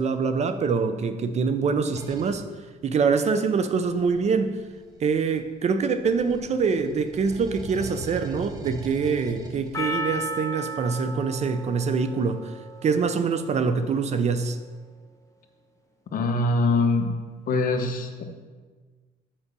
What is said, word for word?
bla, bla, bla, pero que, que tienen buenos sistemas y que la verdad están haciendo las cosas muy bien. Eh, creo que depende mucho de, de qué es lo que quieres hacer, ¿no? De qué, qué, qué ideas tengas para hacer con ese, con ese vehículo, que es más o menos para lo que tú lo usarías. Ah, pues